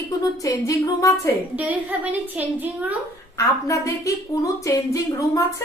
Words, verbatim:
কোনো changing room আছে? Do you have any changing room? আপনাদের কি কোনো চেঞ্জিং রুম আছে?